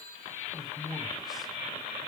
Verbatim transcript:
of Morris.